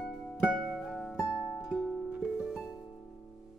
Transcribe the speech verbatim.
(no speech)